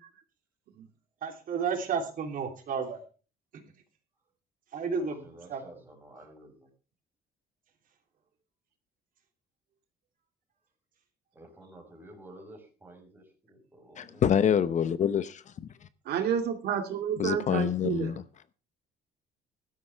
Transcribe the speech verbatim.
هشتاد و هشت شصت و نه داور علیرضا بفرمایید. تلفن ناتوی بالا داشت پایین داشت نه یار بالا داشت علیرضا پترون بذار پایین بذار